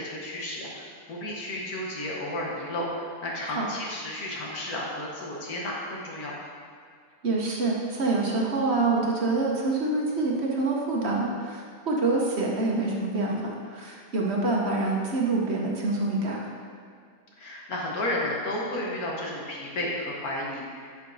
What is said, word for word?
这个趋势啊，不必去纠结偶尔遗漏，那长期好。持续尝试啊和自我接纳更重要。也是，像有时候啊，我就觉得情绪日记变成了负担，或者写了也没什么变化。有没有办法让记录变得轻松一点儿？那很多人呢都会遇到这种疲惫和怀疑，